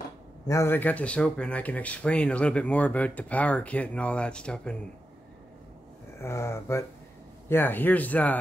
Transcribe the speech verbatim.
Now that I got this open, I can explain a little bit more about the power kit and all that stuff. And uh, but yeah, here's uh,